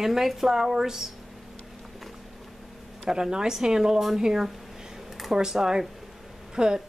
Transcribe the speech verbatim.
Handmade flowers. Got a nice handle on here. Of course, I put